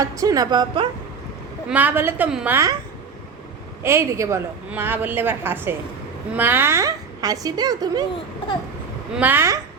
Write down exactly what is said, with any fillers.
আচ্ছা না পাপা, মা বলে তো মা, এইদিকে বলো মা বললে এবার হাসে, মা হাসি দাও তুমি, মা